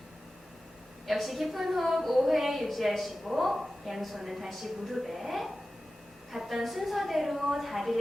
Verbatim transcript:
역시 깊은 호흡 오 회 유지하시고 양손은 다시 무릎에 갔던 순서대로 다리를